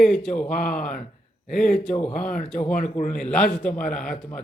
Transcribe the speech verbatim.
હે ચૌહાણ, હે ચૌહાણ, ચૌહાણ કુળની લાજ તમારા હાથમાં